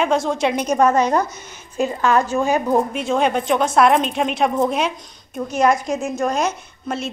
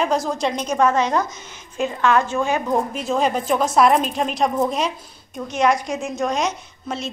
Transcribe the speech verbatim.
बस वो चढ़ने के बाद आएगा। फिर आज जो है भोग भी जो है बच्चों का सारा मीठा मीठा भोग है, क्योंकि आज के दिन जो है मल्ली